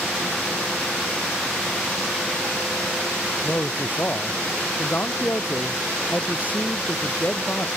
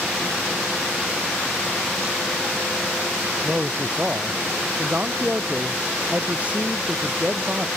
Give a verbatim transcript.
No, it's too far. The Don Quixote had perceived that the dead body